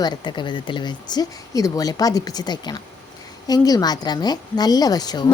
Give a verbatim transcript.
വരത്തക്ക വിധത്തിൽ വെച്ച് ഇതുപോലെ പതിപ്പിച്ച് തയ്ക്കണം. എങ്കിൽ മാത്രമേ നല്ല വശവും